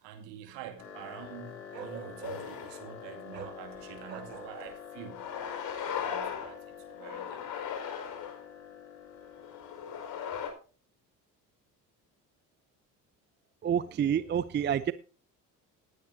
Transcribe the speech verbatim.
and the hype around Money Authority is what I do not appreciate, and that is why I feel that it will be Okay, okay, I get